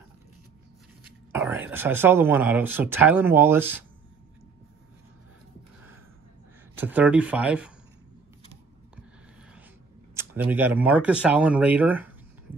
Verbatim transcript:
All right, so I saw the one auto. So Tylan Wallace to thirty-five. Then we got a Marcus Allen Raider